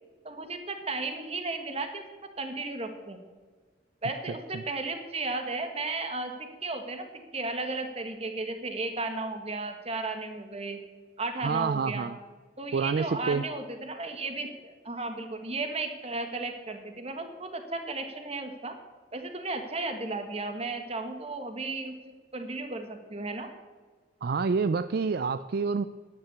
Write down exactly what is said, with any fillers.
तो मुझे इतना टाइम ही नहीं मिला कि उसको मैं कंटिन्यू रखूं। वैसे अच्छा उससे अच्छा। पहले मुझे याद है, मैं अ, सिक्के होते हैं ना, सिक्के अलग अलग तरीके के, जैसे एक आना हो गया, चार आने हो गए, आठ आना हाँ हो हाँ गया। हाँ। तो ये पुराने जो सिक्के। आने होते थे ना, मैं ये भी, हाँ बिल्कुल, ये मैं कलेक्ट करती थी। मेरे पास बहुत अच्छा कलेक्शन है उसका। वैसे तुमने अच्छा याद दिला दिया, मैं चाहूँ तो अभी उस चीज को कंटिन्यू कर सकती हूँ, है ना। हाँ ये बाकी आपकी और